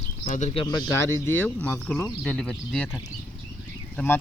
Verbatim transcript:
তাদেরকে আমরা গাড়ি দিয়েও মাছগুলো ডেলিভারি দিয়ে থাকি।